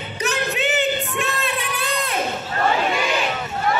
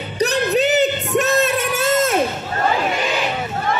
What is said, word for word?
Convict Saranay!